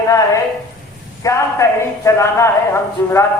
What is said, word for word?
है, क्या कहीं चलाना है हम जुमरात